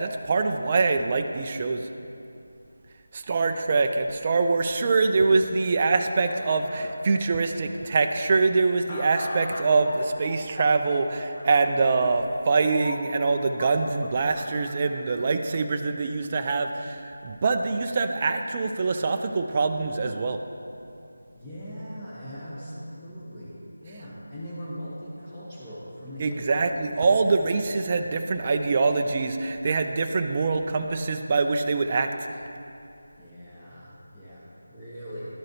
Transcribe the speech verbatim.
That's part of why I like these shows. Star Trek and Star Wars, sure, there was the aspect of futuristic tech, sure, there was the aspect of space travel and uh, fighting and all the guns and blasters and the lightsabers that they used to have, but they used to have actual philosophical problems as well. Yeah, absolutely. Yeah, and they were multicultural. From the exactly. All the races had different ideologies. They had different moral compasses by which they would act.